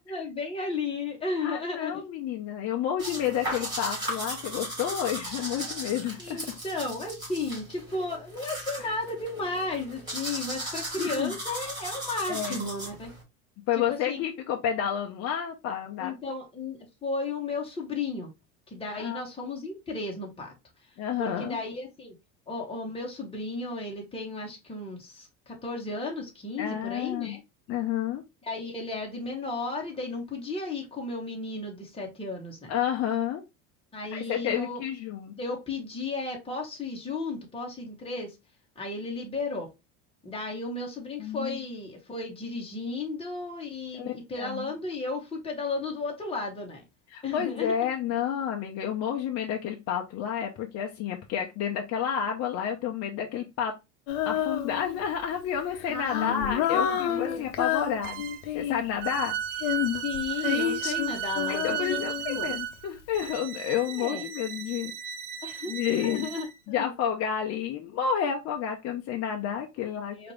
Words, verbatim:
É bem ali. Ah, não, menina. Eu morro de medo daquele papo lá. Você gostou? Eu morro de medo. Então, assim, tipo, não é nada demais, assim, mas pra criança é, é o máximo, é. né? Foi tipo você assim, que ficou pedalando lá para andar? Então, foi o meu sobrinho, que daí ah. nós fomos em três no pato. Uhum. Porque daí, assim, o, o meu sobrinho, ele tem, acho que uns quatorze anos, quinze, ah. por aí, né? Uhum. E aí ele era de menor, e daí não podia ir com o meu menino de sete anos, né? Uhum. Aí, aí você teve eu, que ir junto. Eu pedi, é, posso ir junto? Posso ir em três? Aí ele liberou. Daí o meu sobrinho uhum. foi, foi dirigindo e, e pedalando, e eu fui pedalando do outro lado, né? Pois é, não, amiga, eu morro de medo daquele pato lá, é porque assim, é porque dentro daquela água lá eu tenho medo daquele pato afundar na água, eu não sei nadar, eu fico assim apavorada. Você sabe nadar? Sim, eu sei nadar. Então por isso eu tenho medo. Eu, eu morro de medo de, de, de afogar ali, morrer afogado, porque eu não sei nadar, aquele lá.